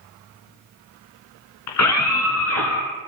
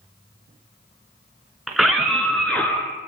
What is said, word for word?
(no speech)